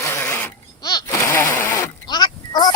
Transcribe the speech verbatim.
นะครับโอ้โห